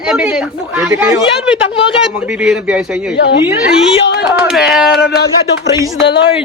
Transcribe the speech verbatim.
evidence. Pwede kayo. Yan, may takbo agad. Ako magbibigay ng biyaya sa inyo. Yan, meron agad. Praise the Lord.